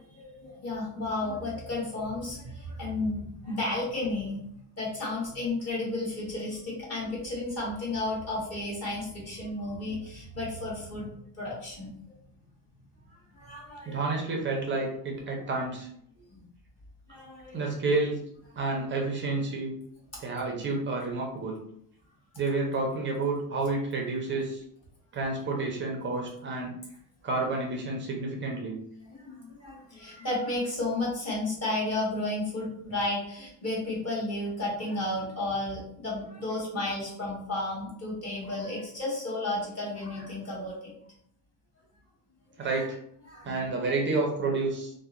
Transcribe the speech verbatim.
Yeah, wow, vertical farms and balcony. That sounds incredible futuristic. I'm picturing something out of a science fiction movie, but for food production. It honestly felt like it at times. The scale and efficiency they have achieved are remarkable. They were talking about how it reduces transportation cost and carbon emissions significantly. That makes so much sense. The idea of growing food right where people live, cutting out all the those miles from farm to table. It's just so logical when you think about it. Right. And the variety of produce